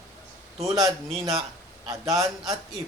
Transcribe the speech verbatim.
tulad nina Adan at Eve.